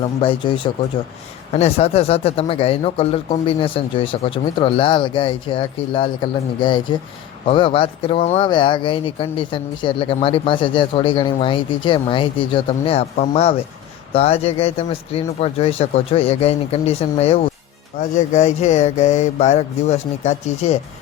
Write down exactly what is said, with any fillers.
લંબાઈ જોઈ શકો છો અને સાથે સાથે તમે ગાયનો કલર કોમ્બિનેશન જોઈ શકો છો મિત્રો. લાલ ગાય છે, આખી લાલ કલરની ગાય છે. હવે વાત કરવામાં આવે આ ગાયની કન્ડિશન વિશે, એટલે કે મારી પાસે જે થોડી ઘણી માહિતી છે, માહિતી જો તમને આપવામાં આવે તો આ જે ગાય તમે સ્ક્રીન ઉપર જોઈ શકો છો એ ગાયની કન્ડિશનમાં એવું, આ જે ગાય છે એ ગાય બારક દિવસની કાચી છે